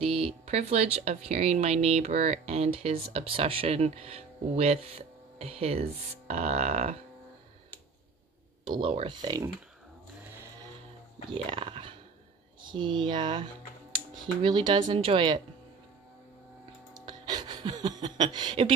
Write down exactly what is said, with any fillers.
the privilege of hearing my neighbor and his obsession with his uh, blower thing. Yeah, he, uh, he really does enjoy it. It'd be